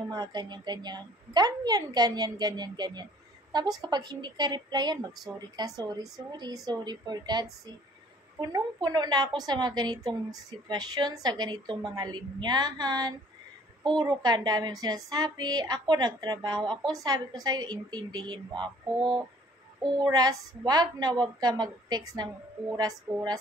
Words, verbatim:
mga ganyan-ganyan. Ganyan, ganyan, ganyan, ganyan. Tapos kapag hindi ka replyan, mag-sorry ka, sorry, sorry, sorry for God's sake. Punong-puno na ako sa mga ganitong sitwasyon, sa ganitong mga linyahan. Puro ka, ang dami mong sinasabi. Ako nagtrabaho. Ako sabi ko sa'yo, intindihin mo ako. Oras, wag na wag ka mag-text ng oras-oras.